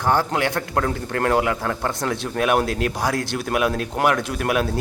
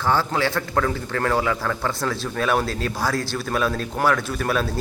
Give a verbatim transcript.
ఆత్మలో ఎఫెక్ట్ పడి ఉంటుంది. ప్రియమైన వాళ్ళ తన పర్సనల్ జీవితం ఎలా ఉంది, నీ భార్య జీవితం ఎలా ఉంది, నీ కుమారుడి జీవితం ఎలా ఉంది,